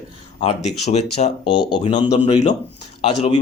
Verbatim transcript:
হার্দিক শুভেচ্ছা ও অভিনন্দন রইল। আজ রবিবার